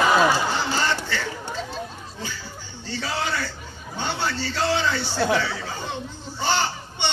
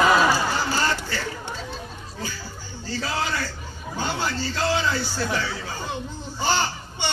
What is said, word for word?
あ、待って。苦笑い。ママ苦笑いしてたよ今。あ。